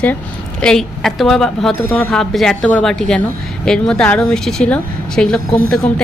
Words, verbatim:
এই এত বড় হয়তো তোমরা ভাববে যে এত বড় বাটি কেন, এর মধ্যে আরও মিষ্টি ছিল, সেগুলো কমতে কমতে